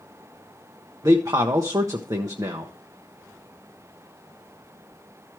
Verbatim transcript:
They pot all sorts of things now.